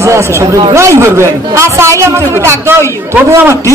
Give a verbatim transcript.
live করবেন আচ্ছা আইলে আমাকে ডাক দাও তবে আমার